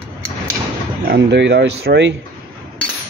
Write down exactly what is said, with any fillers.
Undo those three.